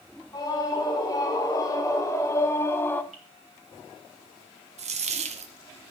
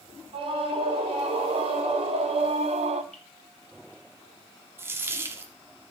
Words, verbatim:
(no speech)